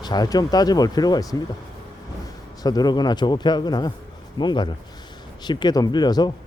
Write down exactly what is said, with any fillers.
잘 좀 따져볼 필요가 있습니다. 서두르거나 조급해하거나 뭔가를 쉽게 돈 빌려서